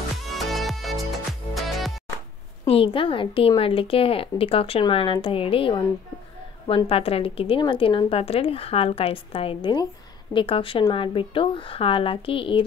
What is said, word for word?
ಈಗ ಟೀ ಮಾಡಲಿಕ್ಕೆ ಡಿಕಾಕ್ಷನ್ ಮಾಡೋಣ ಅಂತ ಹೇಳಿ ಒಂದು ಒಂದು ಪಾತ್ರೆಯಲ್ಲಿ ಇಕ್ಕಿದ್ದೀನಿ ಮತ್ತು ಇನ್ನೊಂದು ಪಾತ್ರೆಯಲ್ಲಿ ಹಾಲು ಕಾಯಿಸ್ತಾ ಇದ್ದೀನಿ. ಡಿಕಾಕ್ಷನ್ ಮಾಡಿಬಿಟ್ಟು ಹಾಲು ಹಾಕಿ ಈ